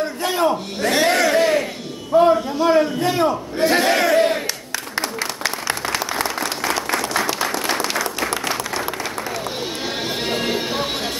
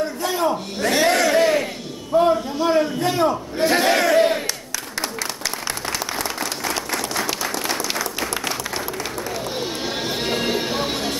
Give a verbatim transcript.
el diseño? ¡Sí! ¿Por llamar el diseño? ¡Sí!